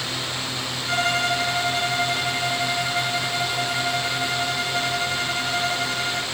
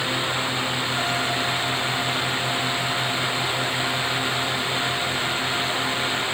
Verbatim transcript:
(no speech)